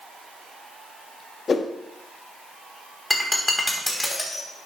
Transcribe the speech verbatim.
(no speech)